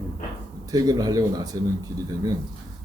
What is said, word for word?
퇴근을 하려고 나서는 길이 되면